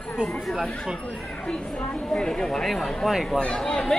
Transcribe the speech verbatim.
我不是来说，这个玩一玩，逛一逛啊。